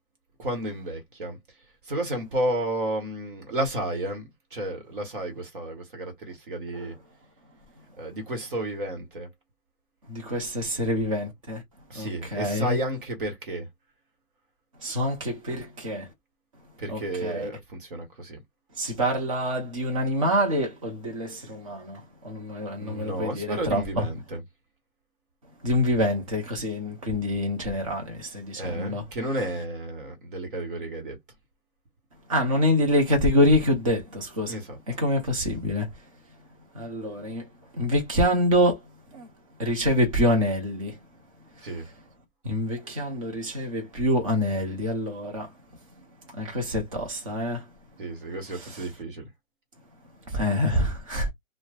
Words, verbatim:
quando invecchia. Questa cosa è un po'... mh, la sai, eh? Cioè, la sai questa, questa caratteristica di, eh, di questo vivente. Di questo essere vivente. Sì, e Ok. sai anche perché. So anche perché. Perché Ok. funziona così. Si parla di un animale o dell'essere umano? O non me, non me lo puoi No, si dire parla di un troppo? vivente, Di un vivente, così, quindi in generale mi stai eh, dicendo. che non è delle categorie che hai detto. Ah, non è delle categorie che ho detto, scusa. E Esatto. com'è possibile? Allora, in- invecchiando riceve più anelli. Sì. Invecchiando riceve più anelli. Allora, eh, questa è tosta, eh? Sì, sì, questi sono tutti difficili. Eh.